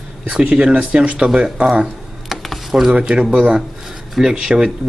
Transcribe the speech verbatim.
исключительно с тем, чтобы а. пользователю было легче